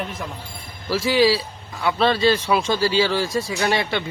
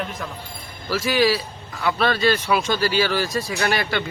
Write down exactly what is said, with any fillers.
বলছি আপনার যে সংসদ এরিয়া রয়েছে সেখানে একটা